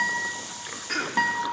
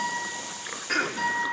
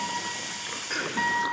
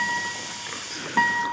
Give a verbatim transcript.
(no speech)